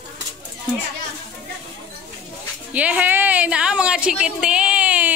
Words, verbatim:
Yehey! Na mga chikitin!